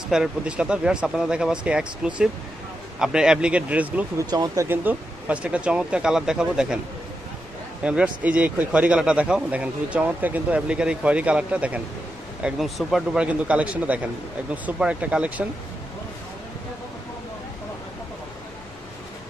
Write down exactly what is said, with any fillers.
স্পেয়ারের প্রতিষ্ঠাতা ভিউয়ার্স, আপনারা দেখাবো আজকে এক্সক্লুসিভ আপনার অ্যাপ্লিকেট ড্রেসগুলো খুবই চমৎকার। কিন্তু ফার্স্ট একটা চমৎকার কালার দেখাবো, দেখেন ভিউয়ার্স এই যে খয়েরি কালারটা দেখাও, দেখেন খুবই চমৎকার কিন্তু অ্যাপ্লিকের এই খয়েরি কালারটা দেখেন একদম সুপার ডুপার কিন্তু কালেকশনটা দেখেন একদম সুপার একটা কালেকশন।